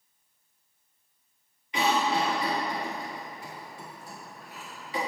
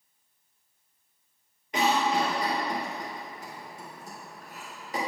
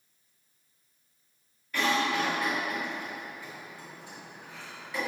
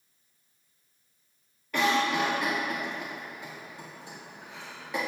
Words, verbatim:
(no speech)